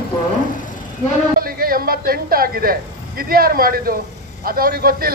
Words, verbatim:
ಎಂಬತ್ತೆಂಟು ಆಗಿದೆ. ಇದ್ಯಾರು ಮಾಡಿದ್ದು ಅದು ಅವ್ರಿಗೆ ಗೊತ್ತಿಲ್ಲ.